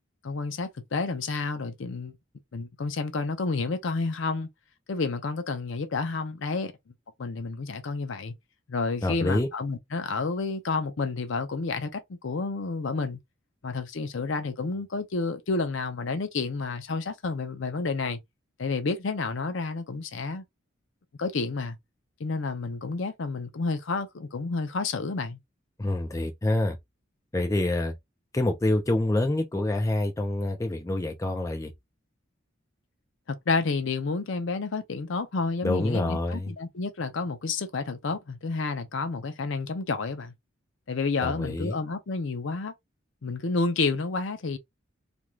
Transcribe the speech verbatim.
Con quan sát thực tế làm sao, rồi chừng mình con xem coi nó có nguy hiểm với con hay hông, cái việc mà con có cần nhờ giúp đỡ hông? Đấy, một mình thì mình cũng dạy con như vậy. Rồi Hợp khi mà lý. vợ mình nó ở với con một mình thì vợ cũng dạy theo cách của vợ mình, mà thật xi sự ra thì cũng có chưa chưa lần nào mà để nói chuyện mà sâu sắc hơn về về vấn đề này, tại vì biết thế nào nói ra nó cũng sẽ có chuyện mà, cho nên là mình cũng giác là mình cũng hơi khó cũng cũng hơi khó xử á bạn. Ừm, thiệt ha. Vậy thì, à, cái mục tiêu chung lớn nhất của cả hai trong, a, cái việc nuôi dạy con là gì? Thật ra thì đều muốn cho em bé nó phát triển tốt thôi, giống như Đúng những em bé khác vậy rồi. đó. Thứ nhất là có một cái sức khỏe thật tốt nè, thứ hai là có một cái khả năng chống chọi á bạn. Tại vì bây giờ á Đồng mình cứ ý. ôm ấp nó nhiều quá, mình cứ nuông chiều nó quá thì